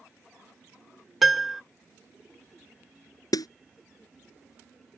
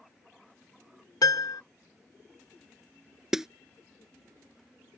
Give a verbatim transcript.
(no speech)